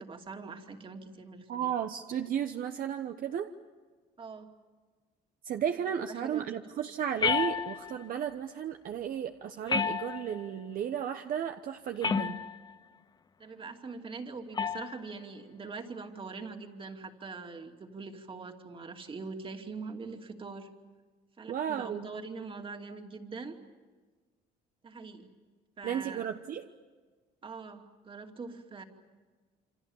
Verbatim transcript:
تبقى اسعارهم احسن كمان كتير من الفنادق. اه، استوديوز مثلا وكده. اه. تصدقي فعلا اسعارهم، انا وحاجات. بخش عليه واختار بلد مثلا الاقي اسعار الايجار لليله واحده تحفه جدا. ده بيبقى احسن من الفنادق، وبصراحه بي يعني دلوقتي بقى مطورينها جدا، حتى يجيبوا لك فوط وما اعرفش ايه، وتلاقي فيهم عاملين لك فطار. فلا بقوا واو. مطورين الموضوع جامد جدا. ده حقيقي. ف ده انتي جربتيه؟ اه، جربته في